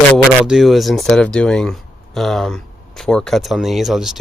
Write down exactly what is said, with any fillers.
So what I'll do is, instead of doing um, four cuts on these, I'll just do